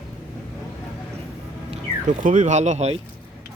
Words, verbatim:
তো খুবই ভালো হয়।